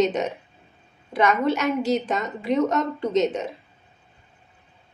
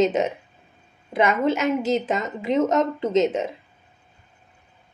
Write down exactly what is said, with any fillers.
together. Rahul and Geeta grew up together.